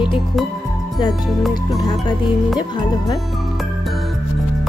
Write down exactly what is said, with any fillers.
এটি খুব, যার জন্য একটু ঢাকা দিয়ে নিলে ভালো হয়।